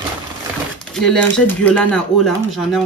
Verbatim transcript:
les lingettes Biola Nao là, j'en ai